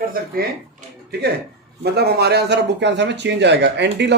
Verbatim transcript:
कर सकते हैं, ठीक है। मतलब हमारे आंसर बुक के आंसर में चेंज आएगा। एंटी